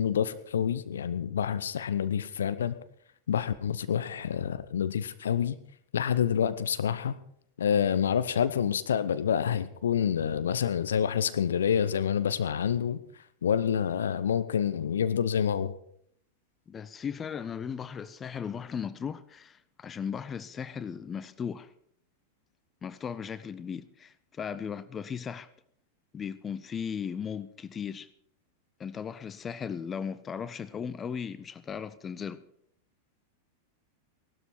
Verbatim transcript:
نضاف قوي، يعني بحر الساحل نضيف فعلا. بحر مطروح آه، نضيف قوي لحد دلوقتي بصراحة. آه، معرفش هل في المستقبل بقى هيكون آه، مثلا زي بحر اسكندرية زي ما أنا بسمع عنه، ولا آه، ممكن يفضل زي ما هو. بس في فرق ما بين بحر الساحل وبحر مطروح، عشان بحر الساحل مفتوح، مفتوح بشكل كبير، فبيبقى بيبقى فيه سحب، بيكون فيه موج كتير. انت بحر الساحل لو ما بتعرفش تعوم قوي مش هتعرف تنزله.